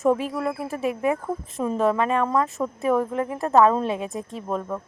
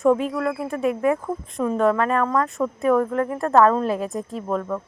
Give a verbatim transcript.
ছবিগুলো কিন্তু দেখবে খুব সুন্দর, মানে আমার সত্যি ওইগুলো কিন্তু দারুণ লেগেছে, কি বলবো।